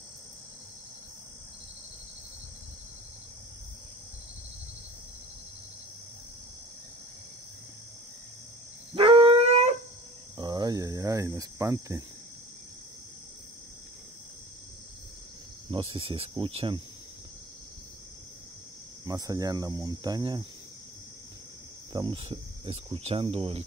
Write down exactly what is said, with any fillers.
Ay, ay, ay, no espanten. No sé si escuchan más allá en la montaña. Estamos escuchando el